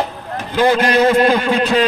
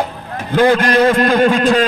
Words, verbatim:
लोग